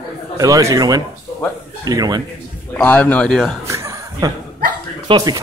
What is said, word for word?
Hey, Lotus, you gonna win? What? You gonna win? I have no idea. It's supposed to be